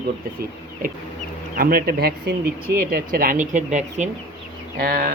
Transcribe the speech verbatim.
করতেছি। আমরা একটা ভ্যাকসিন দিচ্ছি, এটা হচ্ছে রানীক্ষেত ভ্যাকসিন।